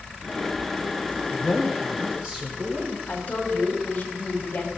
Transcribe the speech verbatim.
No, I haven't. So go on. I told you we should meet again